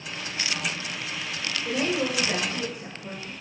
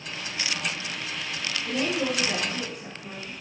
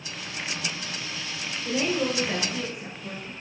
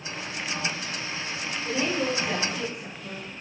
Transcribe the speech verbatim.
Today we'll be presenting